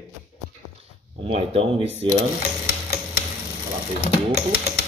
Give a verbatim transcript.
Vamos lá, então, iniciando. Olha lá, fez duplo.